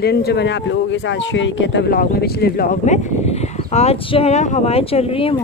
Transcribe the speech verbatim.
दिन जो मैंने आप लोगों के साथ शेयर किया था व्लॉग में, पिछले व्लॉग में, आज जो है ना हवाएं चल रही हैं